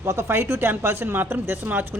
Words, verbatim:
ఒక five to ten percent మాత్రం దిశ మార్చుకుని